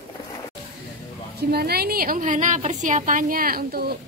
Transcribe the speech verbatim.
Gimana ini Om Hana persiapannya untuk